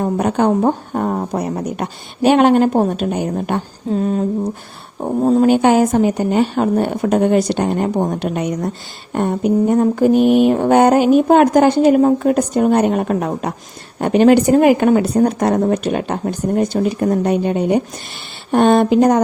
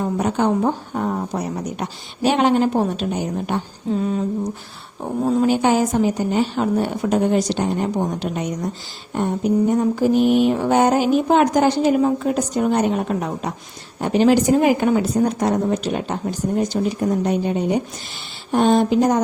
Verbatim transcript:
നവംബറൊക്കെ ആകുമ്പോൾ പോയാൽ മതി കേട്ടോ. ഞങ്ങളങ്ങനെ പോന്നിട്ടുണ്ടായിരുന്നു കേട്ടോ. മൂന്ന് മണിയൊക്കെ ആയ സമയത്ത് തന്നെ അവിടുന്ന് ഫുഡൊക്കെ കഴിച്ചിട്ട് അങ്ങനെ പോന്നിട്ടുണ്ടായിരുന്നു. പിന്നെ നമുക്ക് ഇനി വേറെ ഇനിയിപ്പോൾ അടുത്ത പ്രാവശ്യം ചെല്ലുമ്പോൾ നമുക്ക് ടെസ്റ്റുകളും കാര്യങ്ങളൊക്കെ ഉണ്ടാവും കേട്ടോ. പിന്നെ മെഡിസിനും കഴിക്കണം, മെഡിസിൻ നിർത്താനൊന്നും പറ്റില്ല കേട്ടോ. മെഡിസിനും കഴിച്ചുകൊണ്ടിരിക്കുന്നുണ്ട് അതിൻ്റെ ഇടയിൽ. പിന്നെ